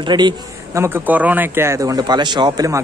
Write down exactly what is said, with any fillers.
already നമുക്ക് corona ഒക്കെ ആയതുകൊണ്ട് പല ഷോപ്പിലും